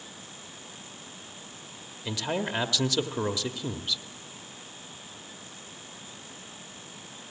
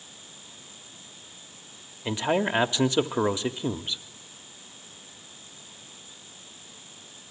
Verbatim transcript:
Entire absence of corrosive fumes.